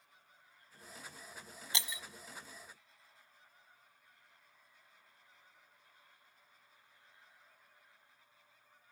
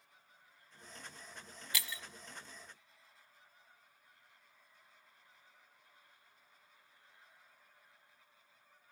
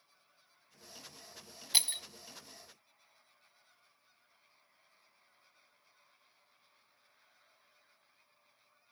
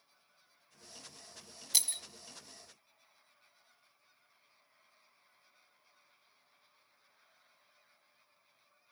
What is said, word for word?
(no speech)